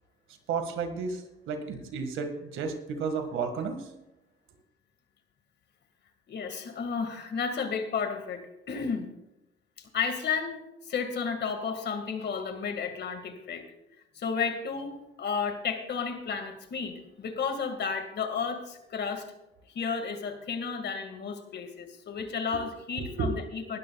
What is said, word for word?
spots like this? Like, it's, is it just because of volcanoes? Yes, uh, that's a big part of it. Iceland sits on a top of something called the Mid Atlantic Ring. So, where two uh, tectonic planets meet. Because of that, the Earth's crust here is a thinner than in most places, so which allows heat from the deep